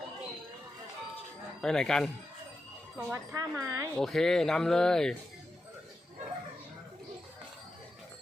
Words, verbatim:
ไปไหนกันมาวัดท่าไม้โอเคนำเลย